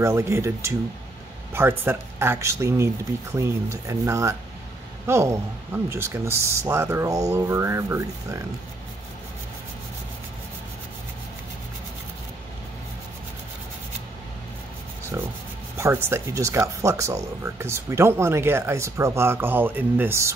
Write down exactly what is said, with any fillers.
relegated to parts that actually need to be cleaned and not, oh, I'm just gonna slather all over everything. So parts that you just got flux all over, because we don't want to get isopropyl alcohol in this